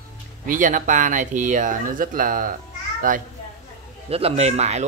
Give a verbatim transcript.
Ví da napa này thì nó rất là đây rất là mềm mại luôn.